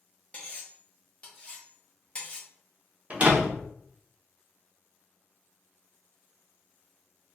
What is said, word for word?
(no speech)